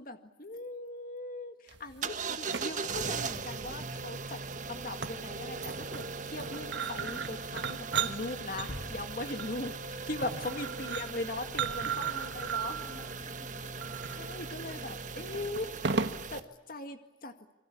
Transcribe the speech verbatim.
แบบอืมอันนี้เที่ยวก็จะเหมือนกันว่าเขาจัดลำดับยังไงก็ได้แต่ถ้าเกิดเทียบรูปเขาตัวเขาเป็นรูปนะย้ำว่าเห็นรูปที่แบบเขามีเตียงเลยเนาะเตียงบนห้องเลยเนาะก็เลยแบบเอ๊ะแต่ใจจาก